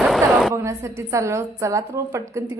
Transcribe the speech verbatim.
तलाव बघण्यासाठी चाललो. चला तर मग पटकन